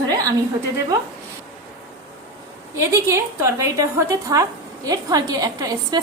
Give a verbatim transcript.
ধরে আমি হতে দেব। এদিকে তরকারিটা হতে থাক, এর ফাঁকে একটা স্পেশাল